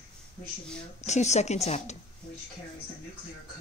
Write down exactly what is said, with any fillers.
We should note two seconds after, which carries the nuclear code.